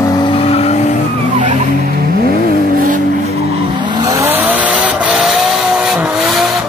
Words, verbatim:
(no speech)